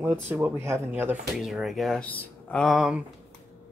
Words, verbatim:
Let's see what we have in the other freezer, I guess. Um,